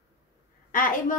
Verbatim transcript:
À em ơi,